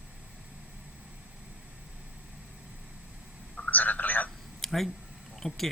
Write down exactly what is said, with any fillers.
Sudah terlihat? Baik, oke.